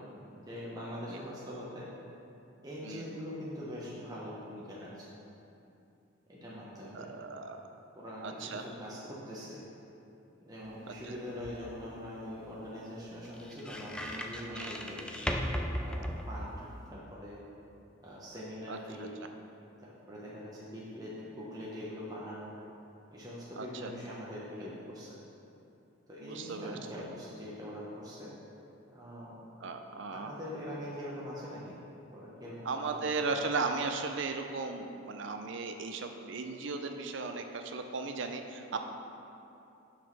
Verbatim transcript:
যে বাংলাদেশের বাস্তবতায় এনজিওগুলো কিন্তু বেশ ভালো ভূমিকা রাখছে। এটা মানতে আ হবে। ওরা কিছু, আচ্ছা, কিছু কাজ করতেছে। যেমন আচ্ছা। বিশ্ববিদ্যালয়ে যখন আমি ওই অর্গানাইজেশনের সাথে ছিলাম, আমরা এনজিও গুলো তৈরি করেছি। আ ফান্ড, তারপরে আ সেমিনার ফি, আচ্ছা, আচ্ছা, তারপরে দেখা যাচ্ছে লিফলেট, বুকলেট এগুলো বানানো। এই সমস্ত বিভিন্ন আচ্ছা। বিষয়ে আমাদেরকে হেল্প করছে। তো এই বুঝতে জিনিসটা আমি পেরেছি। খেয়াল করছি যে এটা ওরা করছে। আ আ আ আপনাদের এর আগে কি এরকম আছে নাকি? ওরা হেল্প করার মতো? আমাদের আসলে আমি আসলে এরকম মানে আমি এইসব এনজিওদের বিষয়ে অনেক আসলে কমই জানি।